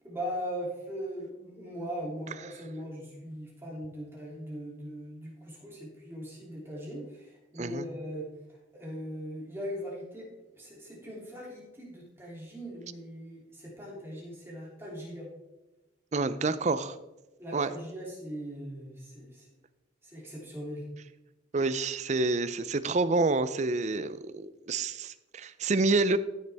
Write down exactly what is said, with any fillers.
Bah, heu, moi moi personnellement, je suis fan de ta de de du couscous et puis aussi des tagines, mais Mhm. heu heu, il y a une variété, c'est c'est une variété de tagine, mais c'est pas un tagine, c'est la tangia. Ah, d'accord. La Ouais. tangia, c'est c'est c'est c'est exceptionnel. Oui, c'est c'est c'est trop bon. C'est c'est mielleux.